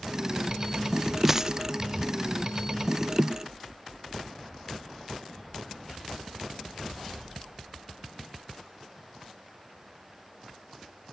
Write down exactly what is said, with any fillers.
(no speech)